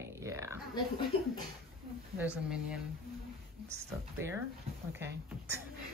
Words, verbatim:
Yeah. There's a Minion stuff there. Okay.